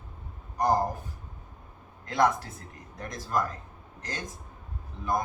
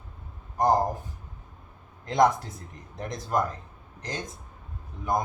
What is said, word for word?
of elasticity. That is why is long